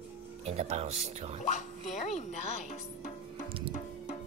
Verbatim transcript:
in the bounce joint. Very nice.